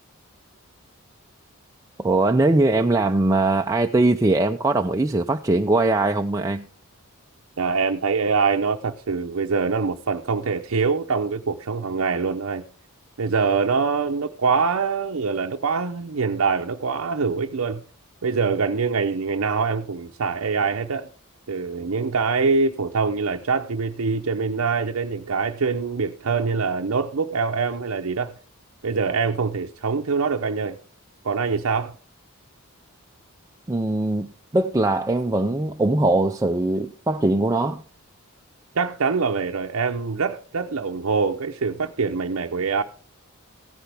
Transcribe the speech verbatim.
Ủa, nếu như em làm à, i tê thì em có đồng ý sự phát triển của a i không An? Dạ, em thấy a i nó thật sự bây giờ nó là một phần không thể thiếu trong cái cuộc sống hàng ngày luôn đó anh. Bây giờ nó nó quá gọi là nó quá hiện đại và nó quá hữu ích luôn. Bây giờ gần như ngày ngày nào em cũng xài a i hết á. Từ những cái phổ thông như là ChatGPT, Gemini cho đến những cái chuyên biệt hơn như là Notebook lờ em hay là gì đó. Bây giờ em không thể sống thiếu nó được anh ơi. Còn anh thì sao? Ừm, tức là em vẫn ủng hộ sự phát triển của nó. Chắc chắn là vậy rồi. Em rất rất là ủng hộ cái sự phát triển mạnh mẽ của a i.